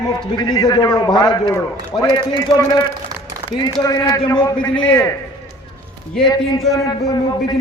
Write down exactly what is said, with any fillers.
मुफ्त बिजली से जोड़ो, भारत जोड़ो। और ये तीन सौ मिनट तीन सौ यूनिट जो मुफ्त बिजली है, ये तीन सौ यूनिट मुफ्त बिजली